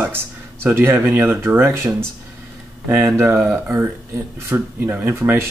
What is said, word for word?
So do you have any other directions and uh, or for you know information